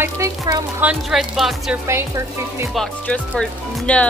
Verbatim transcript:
I think from one hundred bucks you're paying for fifty bucks just for no